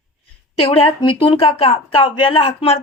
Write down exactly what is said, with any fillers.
तेवढ्यात मिथून काका काव्याला हाक मारतात.